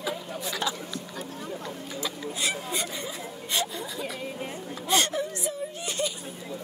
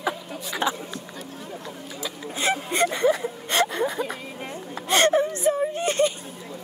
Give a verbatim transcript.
I'm sorry.